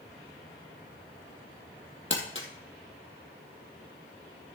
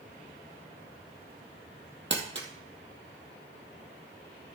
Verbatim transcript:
(no speech)